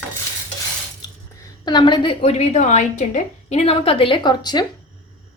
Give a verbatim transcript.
അപ്പം നമ്മളിത് ഒരുവിധം ആയിട്ടുണ്ട്. ഇനി നമുക്കതിൽ കുറച്ച്